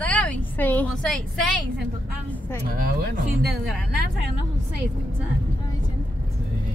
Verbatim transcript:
Gaby? seis. O seis. seis en total. seis. Ah, bueno. Sin desgranar, se ganó seis.